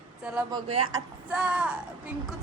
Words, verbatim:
चला बघूया आजचा पिंकू